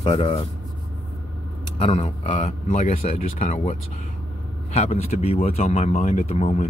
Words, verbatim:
But uh, I don't know. Uh, like I said, just kind of what's happens to be what's on my mind at the moment.